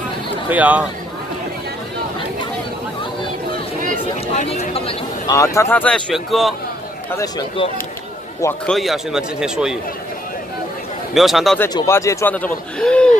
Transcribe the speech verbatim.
可以啊。啊，他他在选歌，他在选歌。哇，可以啊，兄弟们，今天说一，没有想到在酒吧街赚的这么多。